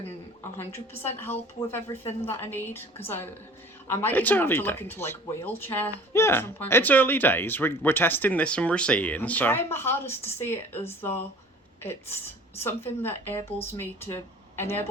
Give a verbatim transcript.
can one hundred percent help with everything that I need, because I, I might it's even have to look days. into like wheelchair. Yeah, at some point. It's early days. We're we're testing this and we're seeing. I'm so. trying my hardest to see it as though it's something that enables me to enable.